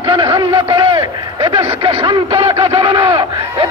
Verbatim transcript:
গান হামলা করে এদেশকে শান্ত রাখা যাবে না।